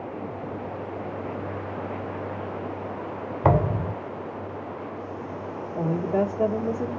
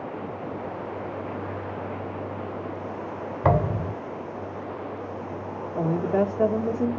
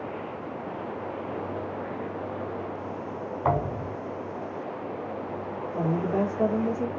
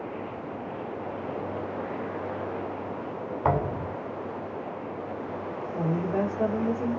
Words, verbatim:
Only the best of them was a